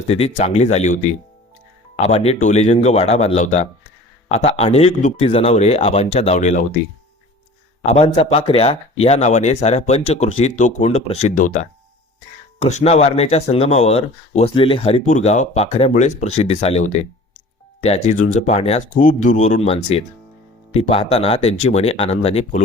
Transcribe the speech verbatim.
स्थिती चांगली झाली होती. आबांनी टोलेजंग वाडा बांधला होता. आता अनेक दुभती जनावरे आबांच्या दावणीला होती. आबांचा पाखऱ्या या नावाने साऱ्या पंचक्रोशीत तो खोंड प्रसिद्ध होता. कृष्णा वारणेच्या संगमावर वसलेले हरिपूर गाव पाखऱ्यामुळेच प्रसिद्धीस आले होते. त्याची झुंज पाहण्यास खूप दूरवरून माणसे येत. ती पाहताना त्यांची मने आनंदाने फुलून